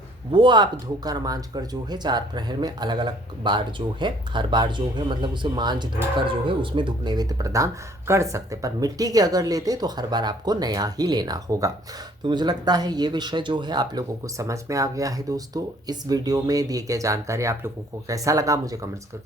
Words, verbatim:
वो आप धोकर मांज कर जो है चार प्रहर में अलग अलग बार जो है हर बार जो है मतलब उसे मांज धोकर जो है उसमें धूप नैवेद्य प्रदान कर सकते। पर मिट्टी के अगर लेते तो हर बार आपको नया ही लेना होगा। तो मुझे लगता है ये विषय जो है आप लोगों को समझ में आ गया है। दोस्तों इस वीडियो में दी गई जानकारी आप लोगों को कैसा लगा मुझे कमेंट्स कर